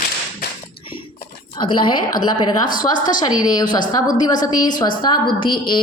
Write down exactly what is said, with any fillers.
अगला है अगला पैराग्राफ, स्वस्थ शरीरे स्वस्था बुद्धि वसति, स्वस्था बुद्धि